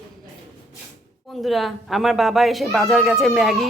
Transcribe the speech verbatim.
বন্ধুরা, আমার বাবা এসে বাজার গেছে ম্যাগি